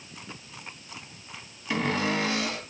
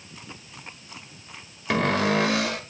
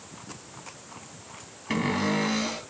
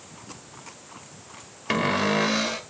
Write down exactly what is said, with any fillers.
(no speech)